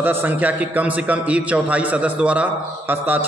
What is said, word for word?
सदस्य संख्या की कम से कम एक चौथाई सदस्य द्वारा हस्ताक्षर